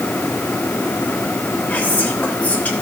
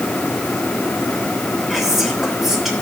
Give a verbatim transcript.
has sequence two.